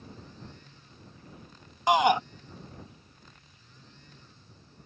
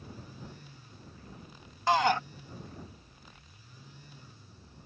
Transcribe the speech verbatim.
(no speech)